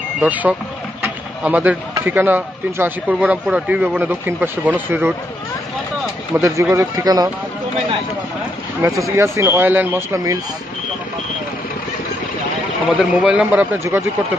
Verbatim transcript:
দর্শক, আমাদের ঠিকানা তিনশো আশি পূর্বরামপুরা টিভি ভবনের দক্ষিণ পাশে বনশ্রী রোড। আমাদের যোগাযোগ ঠিকানা message Yasin oil and masala mills. আমাদের মোবাইল নাম্বার আপনি যোগাযোগ করতে